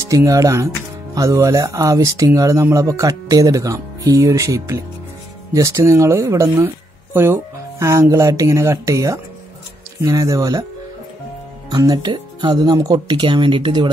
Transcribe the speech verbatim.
Visiting കാർഡാണ്. അതുപോലെ ആ വിസിറ്റിംഗ് കാർഡ് നമ്മളപ്പോൾ കട്ട് ചെയ്തെടുക്കണം ഈ ഒരു ഷേപ്പിൽ. ജസ്റ്റ് നിങ്ങൾ ഇവിടെ നിന്ന് ഒരു ആംഗിളായിട്ട് ഇങ്ങനെ കട്ട് ചെയ്യുക, ഇങ്ങനെ ഇതേപോലെ. എന്നിട്ട് അത് നമുക്ക് ഒട്ടിക്കാൻ വേണ്ടിയിട്ട് ഇത് ഇവിടെ